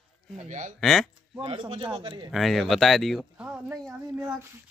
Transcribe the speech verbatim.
हैं? हाँ बता दियो। हाँ नहीं अभी मेरा